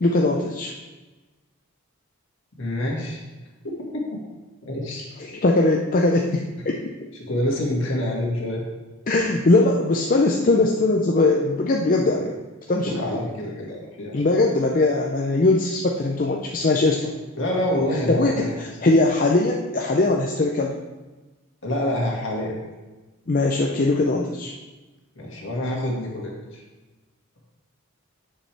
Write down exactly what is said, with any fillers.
Luka Doncic. ماشي. ماشي. فاكر ايه؟ فاكر ايه؟ عشان كنا لسه بنتخانق عليه من شويه. لا لا بس فعلا ستيل ستيل بجد بجد يعني ما تفهمش لا يا عم، كده كده ما فيهاش. بجد ما فيها يو ديسبكت هيم تو ماتش بس ماشي قشطه. لا لا والله طب وين كده؟ ما- هي حاليا حاليا ولا هيستوريكال؟ لا لا حاليا. ماشي اوكي لوكا دونتش. ماشي، وانا هاخد نيكولايتش.